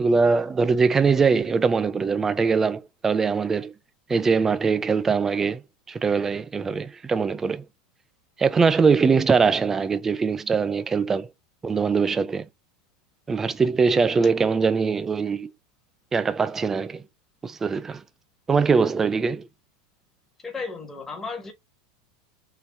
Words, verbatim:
ওগুলা ধরো যেখানেই যাই ওটা মনে পড়ে যায়, মাঠে গেলাম তাহলে আমাদের এই যে মাঠে খেলতাম আগে ছোটবেলায় এভাবে, এটা মনে পড়ে। এখন আসলে ওই ফিলিংসটা আর আসে না, আগের যে ফিলিংসটা নিয়ে খেলতাম বন্ধু বান্ধবের সাথে। ভার্সিটিতে এসে আসলে কেমন জানি ওই ইয়াটা পাচ্ছি না আর কি, বুঝতেছি তো। তোমার কি অবস্থা ওইদিকে? সেটাই বন্ধু, আমার